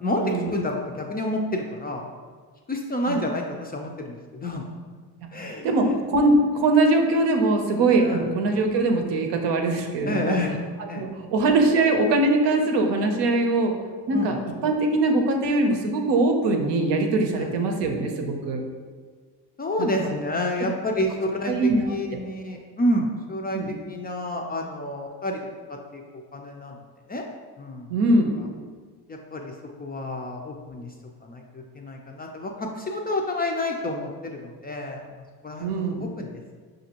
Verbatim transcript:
なんで聞くんだろうって逆に思ってるから、聞く必要ないんじゃないって私は思ってるんですけど。や、でも、こんこんな状況でもすごい、あの、こんな状況でもっていう言い方はあれですけれええども、あの、ええ、ええ。お話し合いお金に関するお話し合いを、なんかうん。一般的なご家庭よりもすごくオープンにやり取りされてますよね、すごく。そうですね、なんか、やっぱり将そこが来的いいなって。にうん、将来的うん。なあの、ふたりで使っていくお金なのでね。うん、うん。だから、やっぱりそこはオープンにしとかないといけないかなって、わ隠し事はお互いないと思ってるので、ま、そこら辺もオーうん。プンです。